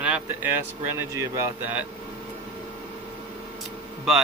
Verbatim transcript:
I have to ask Renogy about that.